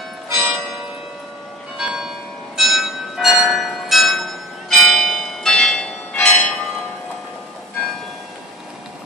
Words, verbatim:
(no speech)